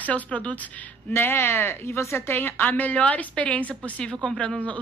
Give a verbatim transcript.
seus produtos, né, e você tem a melhor experiência possível comprando